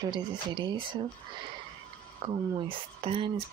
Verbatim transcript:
flores de cerezo. ¿Cómo están?